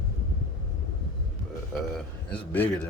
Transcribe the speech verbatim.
Uh, it's bigger than